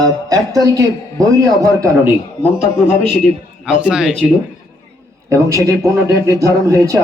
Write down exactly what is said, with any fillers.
এক তারিখে বৈরী আবহাওয়ার কারণে মন্তব্যভাবে সেটি বাতিল হয়েছিল এবং সেটির পুনঃ ডেট নির্ধারণ হয়েছে।